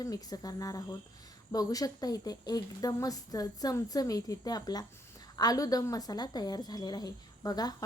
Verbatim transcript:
Mix करणार आहोत। बघू शकता इथे एकदम मस्त चमचमीत इथे आपला आलू दम मसाला तयार झालेला आहे। बघा